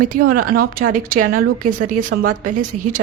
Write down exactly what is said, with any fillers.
समितियों और अनौपचारिक चैनलों के जरिए संवाद पहले से ही